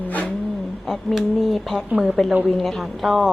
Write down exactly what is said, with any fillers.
แอดมินนี่แพ็คมือเป็นระวิงเลยค่ะรอ